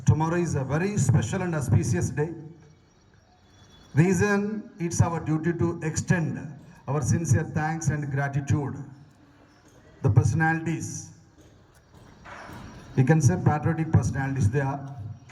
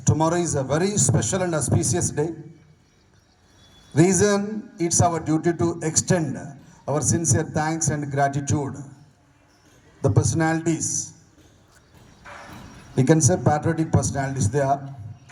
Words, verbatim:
Tomorrow is a very special and auspicious day. Reason, it's our duty to extend our sincere thanks and gratitude. The personalities, we can say patriotic personalities they are.